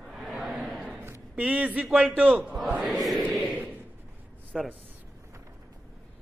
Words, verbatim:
P is equal to સરસ.